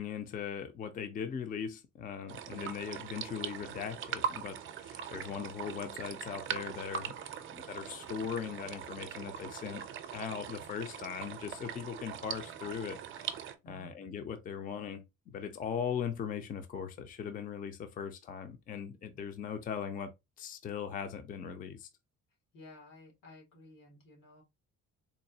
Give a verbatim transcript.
into what they did release, uh, and then they eventually redact it. But there's wonderful websites out there that are that are storing that information that they sent out the first time, just so people can parse through it uh, and get what they're wanting. But it's all information, of course, that should have been released the first time, and it, there's no telling what still hasn't been released. Yeah, I, I agree. And, you know,